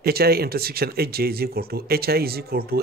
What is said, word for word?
Hi intersection Hj is equal to Hi is equal to